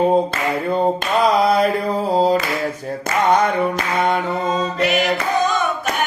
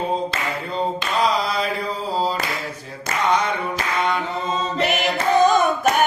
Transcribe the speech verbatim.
ગાયો પાડ્યો રહેશે તારું નાનું